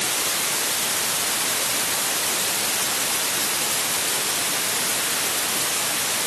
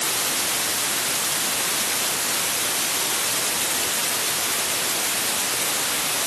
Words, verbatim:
(no speech)